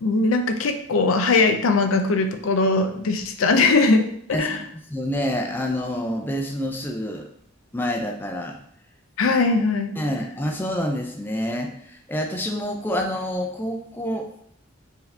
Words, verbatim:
なんか結構速い球が来るところでしたね。え、そうですよね。あの、ベースのすぐ前だから。はいはい。ええ、あ、そうなんですね。え、私もこう、あの、高校、